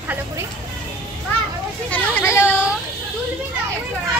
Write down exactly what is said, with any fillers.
ভালো করে hello hello